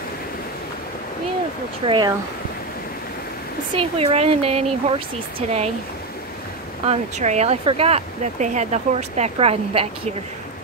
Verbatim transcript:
Beautiful trail. Let's see if we run into any horsies today on the trail. I forgot that they had the horseback riding back here.